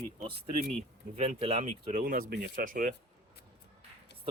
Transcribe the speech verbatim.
ostrymi wentylami, które u nas by nie przeszły.